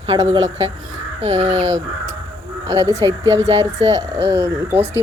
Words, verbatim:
അടവുകളൊക്കെ, അതായത് ശൈത്യ വിചാരിച്ച പോസിറ്റീവ്